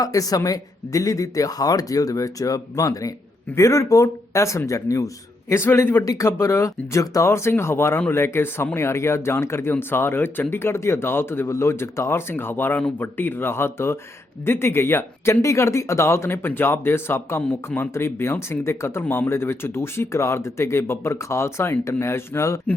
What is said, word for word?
ਇਸ ਸਮੇਂ ਦਿੱਲੀ ਦੀ ਤਿਹਾੜ ਜੇਲ੍ਹ ਦੇ ਵਿੱਚ ਬੰਦ ਨੇ। Bureau report S M Z news. ਇਸ ਵੇਲੇ ਦੀ ਵੱਡੀ ਖਬਰ ਜਗਤਾਰ ਸਿੰਘ ਹਵਾਰਾ ਨੂੰ ਲੈ ਕੇ ਸਾਹਮਣੇ ਆ ਰਹੀ ਹੈ। ਜਾਣਕਾਰੀ ਦੇ ਅਨੁਸਾਰ ਚੰਡੀਗੜ੍ਹ ਦੀ ਅਦਾਲਤ ਦੇ ਵੱਲੋਂ ਜਗਤਾਰ ਸਿੰਘ ਹਵਾਰਾ ਨੂੰ ਵੱਡੀ ਰਾਹਤ ਦਿੱਤੀ ਗਈ ਹੈ। ਚੰਡੀਗੜ੍ਹ ਦੀ ਅਦਾਲਤ ਨੇ ਪੰਜਾਬ ਦੇ ਸਾਬਕਾ ਮੁੱਖ ਮੰਤਰੀ ਬੇਅੰਤ ਸਿੰਘ ਦੇ ਕਤਲ ਮਾਮਲੇ ਦੇ ਵਿੱਚ ਦੋਸ਼ੀ ਕਰਾਰ ਦਿੱਤੇ ਗਏ ਬੱਬਰ ਖਾਲਸਾ ਇੰਟਰਨੈਸ਼ਨਲ